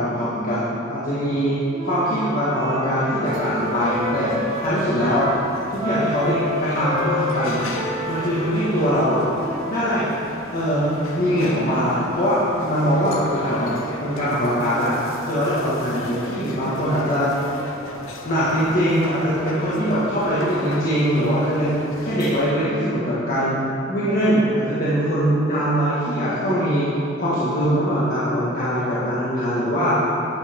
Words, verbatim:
ครับผมก็อาจจะมีความคิดการออกกำลังกายที่แตกต่างกันไปแต่ท้ายที่สุดแล้วทุกอย่างที่เขาได้กระทำทั้งไปมันคือที่ตัวเราได้เอ่อมีเงินออกมาเพราะว่ามันมองว่าเป็นการเป็นการออกกำลังกายนะเราได้ทำงานที่บางคนอาจจะหนักจริงๆอาจจะเป็นคนที่แบบชอบอะไรจริงๆหรือว่าจะเป็นแค่เด็กวัยเล็กที่สนุกกับการวิ่งเล่นอาจจะเป็นคนกลางวัยที่อาจจะต้องมีความสมดุลระหว่างการออกกำลังกายกับการทำงานหรือว่า